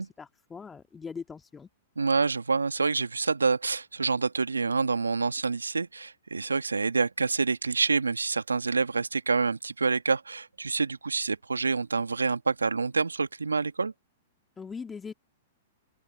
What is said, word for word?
si parfois, heu, il y a des tensions. Ouais, je vois, hein. C'est vrai que j'ai vu ça da ce genre d'atelier, hein, dans mon ancien lycée et c'est vrai que ça a aidé à casser les clichés, même si certains élèves restaient quand même un petit peu à l'écart. Tu sais, du coup, si ces projets ont un vrai impact à long terme sur le climat à l'école? Oui, des